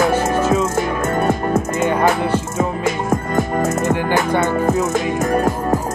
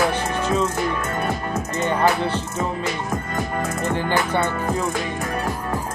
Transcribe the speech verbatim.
She's choosy. Yeah, how does she do me? And the next time confuse me.